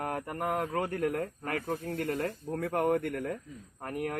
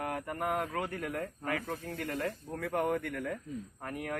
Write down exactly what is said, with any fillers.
त्यांना ग्रो दिलेलं आहे, नायट्रोकिंग दिलेलं आहे, भूमी पॉवर दिलेलं आहे आणि